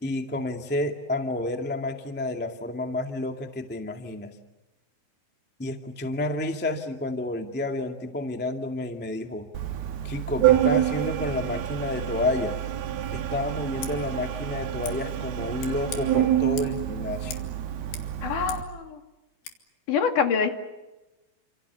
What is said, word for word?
y comencé a mover la máquina de la forma más loca que te imaginas. Y escuché una risa y cuando volteé había un tipo mirándome y me dijo, Chico, ¿qué estás haciendo con la máquina de toallas? Estaba moviendo la máquina de toallas como un loco por todo el gimnasio. Ah, yo me cambio de